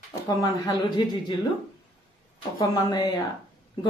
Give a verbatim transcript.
অকণমান হালধি দি দিলোঁ, অকণমান এয়া